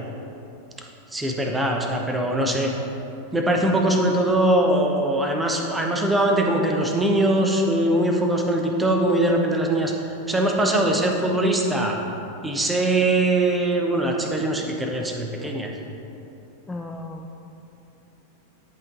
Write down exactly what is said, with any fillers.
Sí, es verdad, o sea, pero no sé. Me parece un poco sobre todo, además, además últimamente como que los niños muy enfocados con el TikTok, muy de repente las niñas, o sea, hemos pasado de ser futbolista y ser, bueno, las chicas yo no sé qué querrían ser de pequeñas.